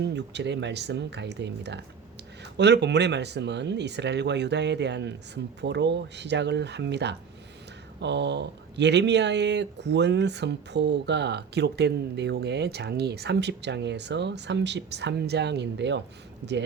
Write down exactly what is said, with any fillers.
육 절의 말씀 가이드입니다. 오늘 본문의 말씀은 이스라엘과 유다에 대한 선포로 시작을 합니다. 어, 예레미야의 구원 선포가 기록된 내용의 장이 삼십 장에서 삼십삼 장인데요. 이제